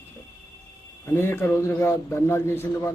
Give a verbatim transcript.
అనేక రోజులుగా ధర్నాలు చేసిండు.